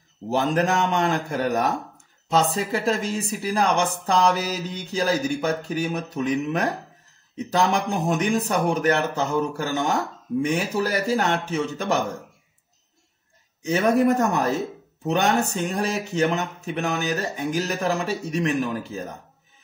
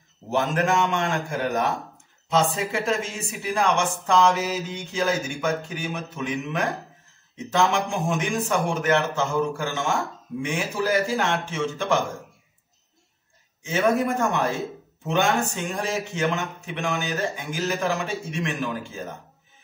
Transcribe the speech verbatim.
වන්දනාමාන කරලා පසෙකට වී සිටින අවස්ථාවේදී කියලා ඉදිරිපත් කිරීම තුලින්ම ඊ타මත්ම හොඳින් සහෘදයාට තහවුරු කරනවා මේ තුල ඇති නාට්‍යෝචිත බව. ඒ වගේම තමයි පුරාණ සිංහලයේ කියමනක් තිබෙනව නේද ඇඟිල්ලේ තරමට ඉදිමෙන්න ඕන කියලා.